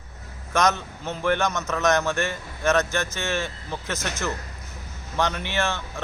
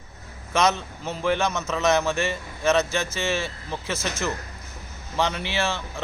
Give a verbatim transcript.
काल मुंबईला मंत्रालयामध्ये या राज्याचे मुख्य सचिव माननीय